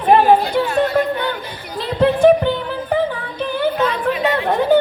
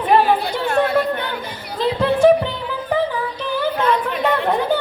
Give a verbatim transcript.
చూసి నీ పెంచే ప్రేమంతా నాకే కాకుండా